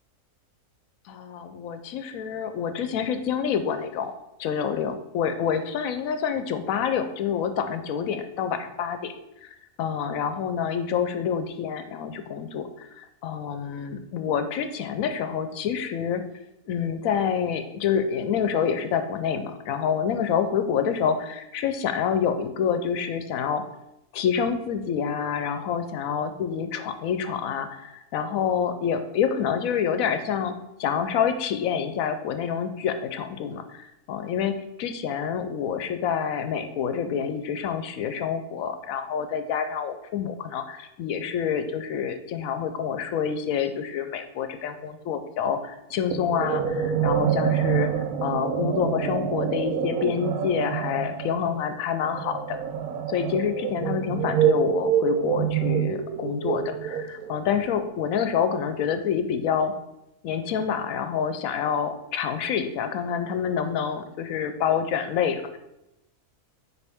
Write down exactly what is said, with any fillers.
啊，我其实我之前是经历过那种九九六，我我算是应该算是九八六，就是我早上九点到晚上八点，嗯，然后呢，一周是六天，然后去工作。嗯，我之前的时候其实，嗯，在就是也那个时候也是在国内嘛，然后那个时候回国的时候是想要有一个就是想要提升自己啊，然后想要自己闯一闯啊，然后也也可能就是有点儿像想要稍微体验一下国内那种卷的程度嘛。呃，因为之前我是在美国这边一直上学生活，然后再加上我父母可能也是就是经常会跟我说一些就是美国这边工作比较轻松啊，然后像是呃工作和生活的一些边界还平衡还还蛮好的，所以其实之前他们挺反对我回国去工作的。嗯，但是我那个时候可能觉得自己比较年轻吧，然后想要尝试一下，看看他们能不能就是把我卷累了。